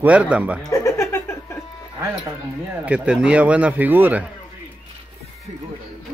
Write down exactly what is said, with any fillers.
¿Recuerdan, va? Que tenía buena figura.